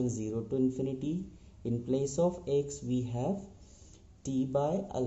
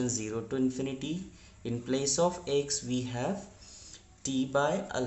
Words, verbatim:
zero to infinity. In place of x we have t by